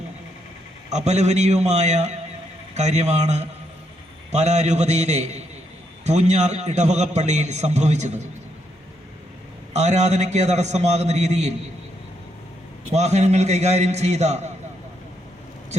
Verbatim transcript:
അപലപനീയവുമായ കാര്യമാണ് പാലാരൂപതയിലെ പൂഞ്ഞാർ ഇടവകപ്പള്ളിയിൽ സംഭവിച്ചത്. ആരാധനയ്ക്ക് തടസ്സമാകുന്ന രീതിയിൽ വാഹനങ്ങൾ കൈകാര്യം ചെയ്ത